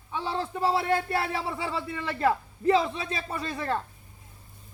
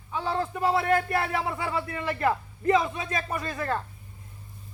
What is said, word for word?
আল্লাহ রস্তে বাবা রে তিয়া দি আমার সার পাঁচ দিনের লাগিয়া বিয়া হচ্ছে যে এক মাস হয়েছে গা